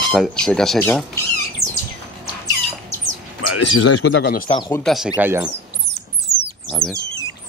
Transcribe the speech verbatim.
Está seca, seca. Vale, si os dais cuenta, cuando están juntas se callan. A ver.